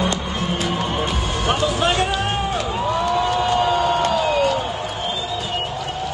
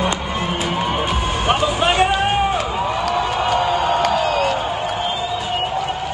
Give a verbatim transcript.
Vamos, Máquina!